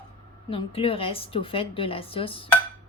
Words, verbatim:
Donc le reste au fait de la sauce